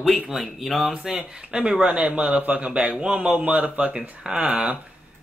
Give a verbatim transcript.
weak link, you know what I'm saying? Let me run that motherfucking back one more motherfucking time.